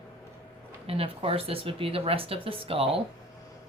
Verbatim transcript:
And of course this would be the rest of the skull.